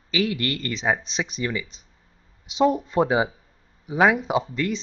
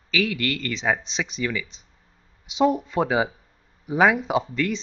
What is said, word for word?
A D is at six units. So for the length of this